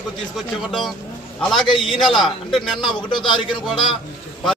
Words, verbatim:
తీసుకొచ్చి ఇవ్వడం. అలాగే ఈ నెల అంటే నిన్న ఒకటో తారీఖున కూడా